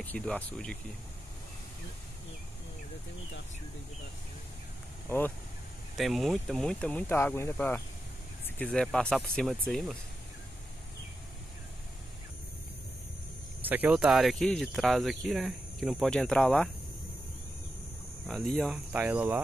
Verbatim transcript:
Aqui do açude aqui. Ainda tem muito açude aí debaixo. Ó, tem muita, muita, muita água ainda pra... Se quiser passar por cima disso aí, moço. Isso aqui é outra área aqui, de trás aqui, né? Que não pode entrar lá. Ali, ó, tá ela lá.